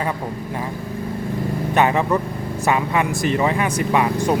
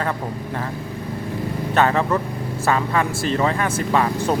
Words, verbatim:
นะครับผมนะจ่ายรับรถ สามพันสี่ร้อยห้าสิบ บาทส่ง